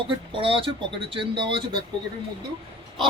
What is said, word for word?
Pocket করা আছে, পকেটে চেন দেওয়া আছে ব্যাক পকেটের মধ্যেও।